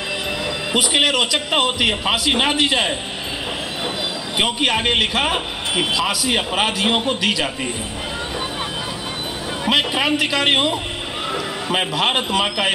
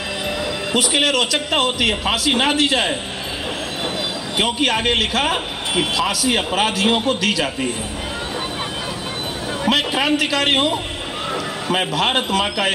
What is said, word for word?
उसके लिए रोचकता होती है, फांसी ना दी जाए, क्योंकि आगे लिखा कि फांसी अपराधियों को दी जाती है। मैं क्रांतिकारी हूं, मैं भारत मां का